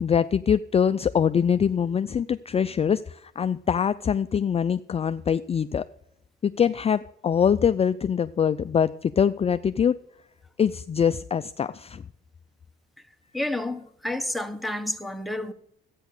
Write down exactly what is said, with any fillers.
Gratitude turns ordinary moments into treasures, and that's something money can't buy either. You can have all the wealth in the world, but without gratitude, it's just a stuff. You know, I sometimes wonder